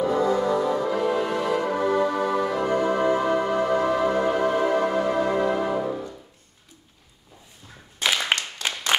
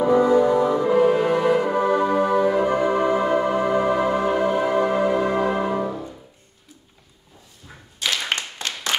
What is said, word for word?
(no speech)